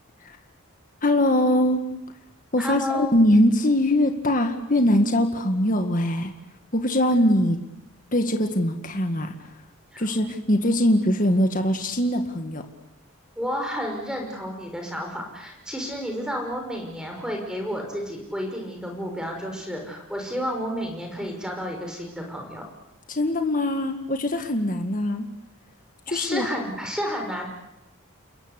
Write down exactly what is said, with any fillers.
Hello，我发现我 Hello，年纪越大越难交朋友哎，我不知道你对这个怎么看啊？就是你最近比如说有没有交到新的朋友？我很认同你的想法。其实你知道，我每年会给我自己规定一个目标，就是我希望我每年可以交到一个新的朋友，真的吗？我觉得很难呐，就是是很是很难。